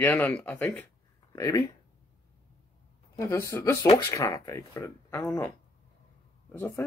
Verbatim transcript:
again, and I think maybe yeah, this this looks kind of fake, but it, I don't know. Is it fake?